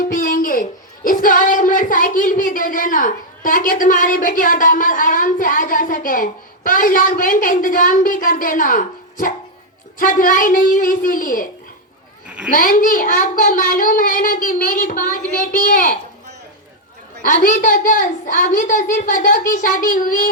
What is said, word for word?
पियेंगे। इसको एक मोटरसाइकिल भी दे देना ताकि तुम्हारी बेटी और दामाद आराम से आ जा सके। पाँच लाख बैंक का इंतजाम भी कर देना, छत ढलाई नहीं हुई इसीलिए। बहन जी, आपको मालूम है ना कि मेरी पांच बेटी है, अभी तो दस अभी तो सिर्फ दो की शादी हुई।